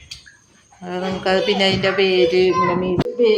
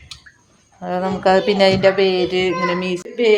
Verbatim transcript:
നമുക്ക് പിന്നെ അതിൻ്റെ പേര് ഇങ്ങനെ മീൻ